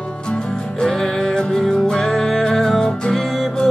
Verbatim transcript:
Everywhere